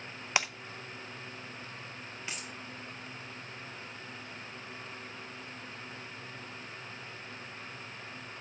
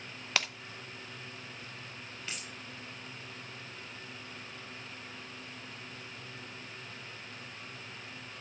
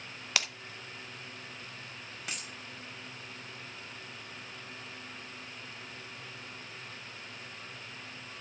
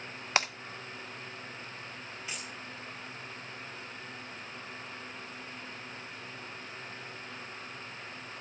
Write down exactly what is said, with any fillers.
(no speech)